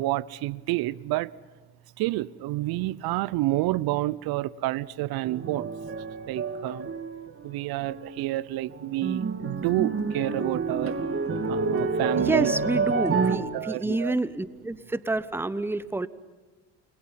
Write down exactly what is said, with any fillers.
what she did, but still we are more bound to our culture and bonds. Like um, we are here, like we do care about our uh, family, Yes, we do. We, we our even live with our family for